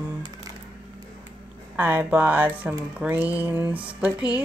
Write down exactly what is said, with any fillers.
I bought some green split peas.